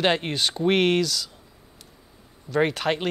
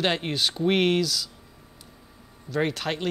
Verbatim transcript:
that you squeeze very tightly.